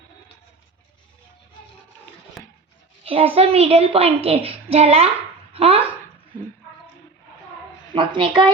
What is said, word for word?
हे असं middle point आहे झाला. हा मग नाही का